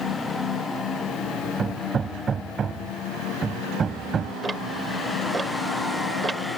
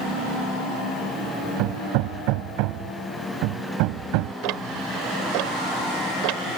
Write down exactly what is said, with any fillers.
(no speech)